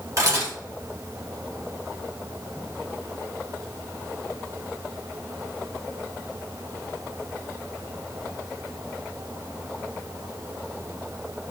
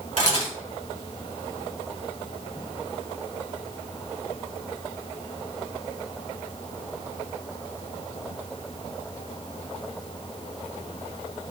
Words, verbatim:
(no speech)